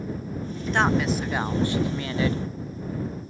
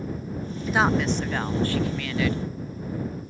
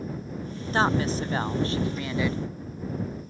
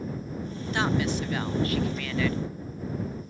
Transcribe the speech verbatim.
"Stop, Miss Fadell," she commanded.